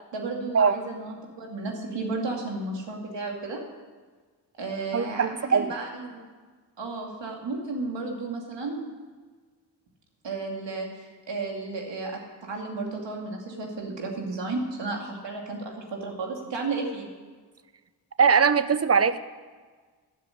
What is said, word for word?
ده برضه اه. عايزة إن أنا أطوّر من نفسي فيه برضه عشان المشروع بتاعي وكده. آآ طيب حلو حاجات جدا. بقى ال آه، فممكن برضه مثلًا ال ال أتعلّم برضه أطوّر من نفسي شوية في الgraphic design عشان أنا حرفيًا ركنته آخر فترة خالص. أنتِ عاملة إيه فيه؟ آآ أنا بيتنصب عليَّ